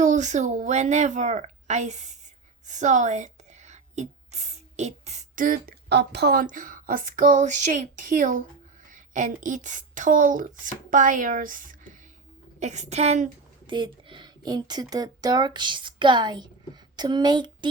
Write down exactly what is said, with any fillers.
Also, whenever I saw it, it, it stood upon a skull-shaped hill, and its tall spires extended into the dark sky to make the